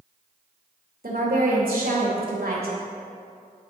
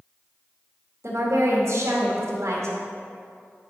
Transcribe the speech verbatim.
The barbarians shouted with delight.